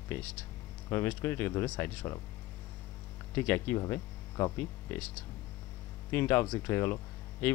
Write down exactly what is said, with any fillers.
Paste copy paste করে এটাকে ধরে সাইডে সরাবো। ঠিক একইভাবে কপি পেস্ট, তিনটা অবজেক্ট হয়ে গেল।